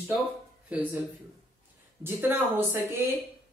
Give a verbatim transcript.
of फ्यूजल fluid. जितना हो सके